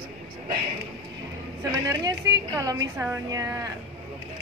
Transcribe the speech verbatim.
Sebenarnya sih kalau misalnya